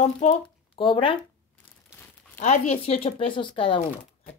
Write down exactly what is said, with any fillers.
Trompo, cobra a dieciocho pesos cada uno.